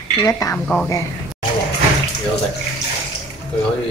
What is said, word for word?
佢一啖過嘅。幾好食，佢可以。